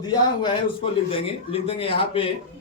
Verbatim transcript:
दिया हुआ है उसको लिख देंगे लिख देंगे यहाँ पे